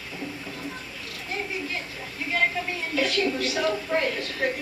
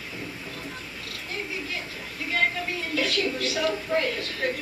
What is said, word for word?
You gotta come in. She was so afraid of scripture.